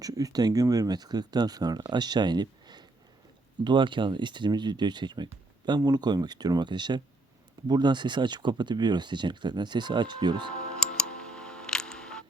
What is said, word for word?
Şu üstten gün bölmesi kırdıktan sonra aşağı inip duvar kağıdında istediğimiz videoyu çekmek. Ben bunu koymak istiyorum arkadaşlar. Buradan sesi açıp kapatabiliyoruz seçeneklerden. Sesi aç diyoruz.